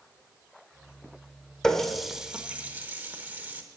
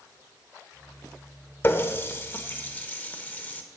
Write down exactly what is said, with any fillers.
(no speech)